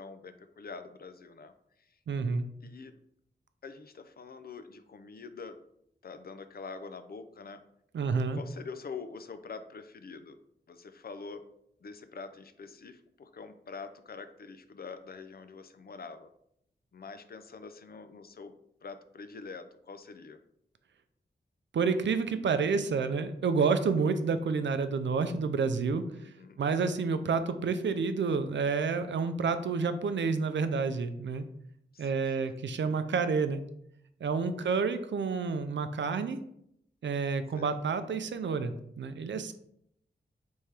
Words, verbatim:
bem peculiar do Brasil, né. Uhum. E a gente tá falando de comida, tá dando aquela água na boca, né. Qual Aham. seria o seu o seu prato preferido? Você falou desse prato em específico, porque é um prato característico da da região onde você morava. Mas pensando, assim, no no seu prato predileto, qual seria? Por incrível que pareça, né, eu gosto muito da culinária do norte do Brasil, Uhum. mas, assim, meu prato preferido é é um prato japonês, na verdade, né, Sim. eh, que chama carê, né. É um curry com uma carne, eh, com Certo. batata e cenoura, né. Ele é s